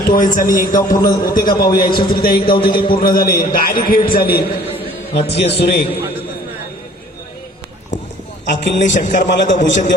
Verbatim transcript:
Toys झाली एक धाव पूर्ण होते का पाहूया. यशस्वीरित्या एक धाव देखील पूर्ण झाले. डायरेक्ट हिट झाली अतिशय सुरेख. अखिलने षटकार मारला तर भूषण